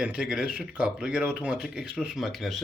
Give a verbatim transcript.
entegre süt kaplı yarı otomatik espresso makinesi